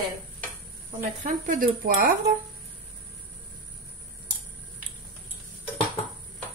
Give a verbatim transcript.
On va mettre un peu de poivre.